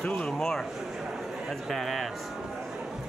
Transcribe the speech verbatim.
Two little more. That's badass.